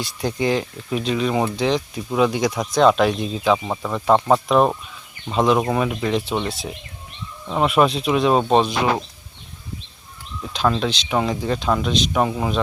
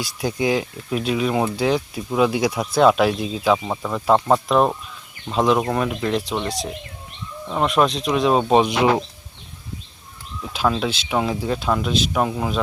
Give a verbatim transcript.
বিশ থেকে একুশ ডিগ্রির মধ্যে ত্রিপুরার দিকে থাকছে আঠাশ ডিগ্রি তাপমাত্রা, তাপমাত্রাও ভালো রকমের বেড়ে চলেছে। আমরা সরাসরি চলে যাব বজ্র ঠান্ডার স্ট্রংয়ের দিকে। ঠান্ডার স্ট্রং কোনো